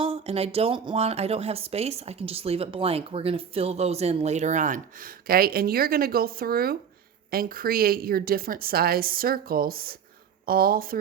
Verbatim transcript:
and I don't want, I don't have space, I can just leave it blank. We're going to fill those in later on. Okay. And you're going to go through and create your different size circles all through